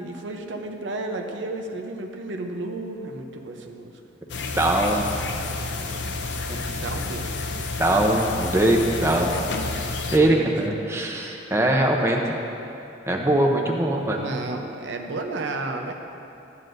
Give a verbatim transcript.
E foi justamente para ela que eu escrevi meu primeiro blue. É muito boa essa música. Down. Down, big, down. Ele cantando. É, realmente. É boa, muito boa, mano. Não, é boa não.